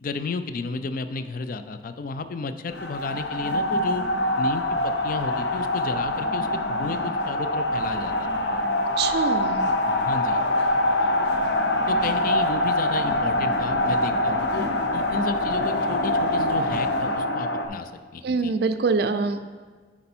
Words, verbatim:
गर्मियों के दिनों में जब मैं अपने घर जाता था, तो वहाँ पे मच्छर को भगाने के लिए ना वो जो नीम की पत्तियाँ होती थी, उसको जला करके उसके धुएँ को चारों तरफ फैलाया जाता था। अच्छा। हाँ जी। तो कहीं न कहीं वो भी ज़्यादा इम्पोर्टेंट था, मैं देखता हूँ। तो इ इन सब चीज़ों को एक छोटे-छोटे से जो हैक है, उसको आप अपना सकती हैं। जी। हुँ, बिल्कुल अ